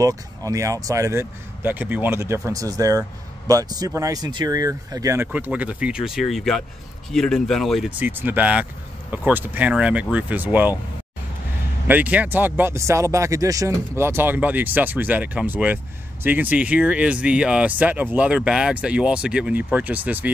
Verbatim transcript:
look on the outside of it. That could be one of the differences there. But super nice interior. Again, a quick look at the features here. You've got heated and ventilated seats in the back. Of course, the panoramic roof as well. Now, you can't talk about the Saddleback Edition without talking about the accessories that it comes with. So you can see here is the uh, set of leather bags that you also get when you purchase this vehicle.